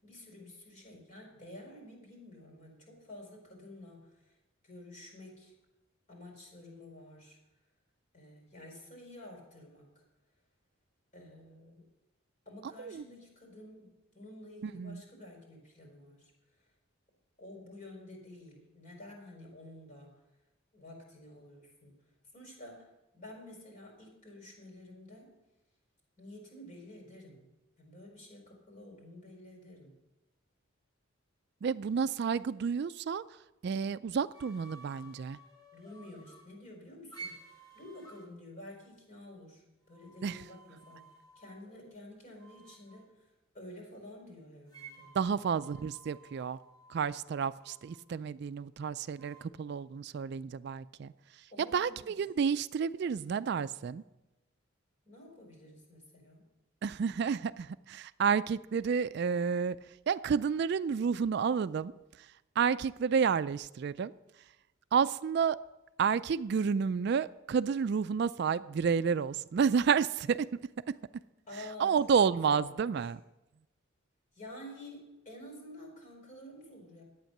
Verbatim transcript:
bir sürü bir sürü şey. Yani değer mi bilmiyorum. Yani çok fazla kadınla görüşmek amaçları mı var? Ee, yani sayıyı arttırmak. Ee, ama Ama karşındaki kadın bununla hı ilgili hı. başka belki bir planı var. O bu yönde değil. Neden hani onun da vaktini alıyorsun? Sonuçta ben mesela ilk görüşmelerimde niyetimi belli ederim. Yani böyle bir şeye kapalı olduğumu belli ederim. Ve buna saygı duyuyorsa eee, uzak durmalı bence. Duymuyor işte. Ne diyor biliyor musun? Dur bakalım diyor. Belki ikna olur. Böyle dediğine bakma falan. Kendine, kendi kendine içinde öyle falan diyor herhalde. Daha fazla hırs yapıyor. Karşı taraf işte istemediğini, bu tarz şeylere kapalı olduğunu söyleyince belki. Ya belki bir gün Olabilir. değiştirebiliriz. Ne dersin? Ne yapabiliriz mesela? Erkekleri, eee, yani kadınların ruhunu alalım, erkeklere yerleştirelim. Aslında erkek görünümlü, kadın ruhuna sahip bireyler olsun. Ne dersin? Ama Aa o da çok güzel olmaz, değil mi? olur. Yani en azından kankalarımız olur ya.